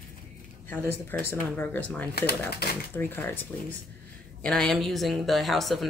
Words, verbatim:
How does the person on Virgo's mind feel about them? Three cards, please. And I am using the House of